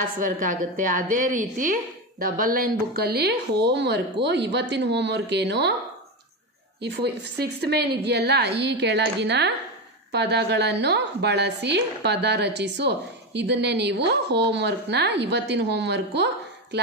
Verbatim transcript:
Class work ಆಗುತ್ತೆ. ಅದೇ ರೀತಿ ಡಬಲ್ ಲೈನ್ ಬುಕ್ಕಲ್ಲಿ ಹೋಮ್ ವರ್ಕು, ಇವತ್ತಿನ ಹೋಮ್ ವರ್ಕ್ ಏನು, ಈ ಫು ಸಿಕ್ಸ್ತ್ ಮೇನ್ ಇದೆಯಲ್ಲ, ಈ ಕೆಳಗಿನ ಪದಗಳನ್ನು ಬಳಸಿ ಪದ ರಚಿಸು. ಇದನ್ನೇ ನೀವು ಹೋಮ್ ವರ್ಕ್ನ ಇವತ್ತಿನ ಹೋಮ್ ವರ್ಕು